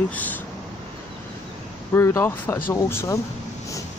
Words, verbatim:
Rudolph, that's awesome.